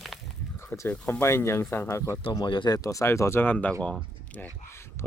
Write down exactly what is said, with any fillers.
어제 컴바인 영상하고 또 뭐 요새 또 쌀 도정한다고 네.